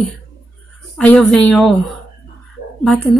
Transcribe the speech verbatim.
Aí eu venho, ó, batendo